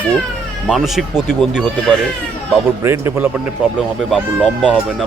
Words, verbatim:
মানসিক প্রতিবন্ধী হতে পারে, বাবুর ব্রেন ডেভেলপমেন্টের প্রবলেম হবে, বাবু লম্বা হবে না,